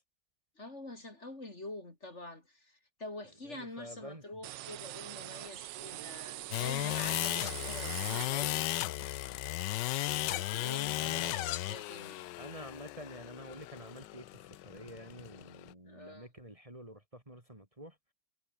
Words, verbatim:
آه، عشان أول يوم طبعًا. طب واحكِ لي يعني عن مرسى فبن مطروح كده، إيه المميز فيها؟ هل هل عجبك والّا أنا عامةً يعني أنا هاقول لِك أنا عملت إيه في السفرية يعني، آه. والأماكن الحلوة اللي رُحتها في مرسى مطروح.